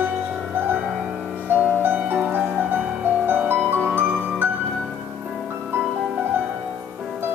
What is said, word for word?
(no speech)